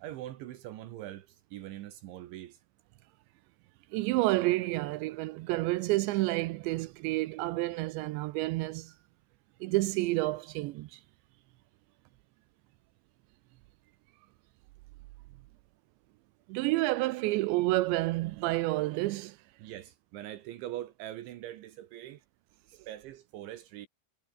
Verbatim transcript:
I want to be someone who helps, even in a small ways. You already are. Even conversation like this create awareness, and awareness is the seed of change. Do you ever feel overwhelmed by all this? Yes, when I think about everything that disappearing, species, forestry,